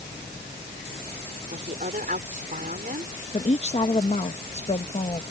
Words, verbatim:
Does the other alpha spy on them? From each side of the mouth spread fires